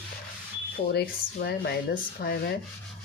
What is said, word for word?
four x y minus five आहे